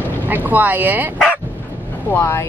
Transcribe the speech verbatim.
And quiet. Quiet.